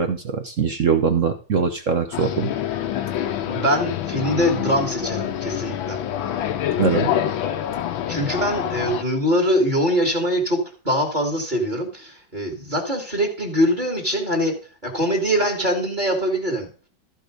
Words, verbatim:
mı seversin? Yeşil Yoldan da yola çıkarak sordum. Ben filmde dram seçerim kesinlikle. Neden? Çünkü ben e, duyguları yoğun yaşamayı çok daha fazla seviyorum. E, zaten sürekli güldüğüm için hani ya, komediyi ben kendimde yapabilirim.